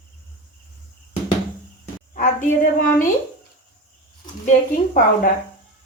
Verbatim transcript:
আর দিয়ে দেব আমি baking powder.